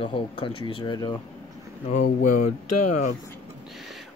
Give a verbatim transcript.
The whole country's right though. The whole world. Duh.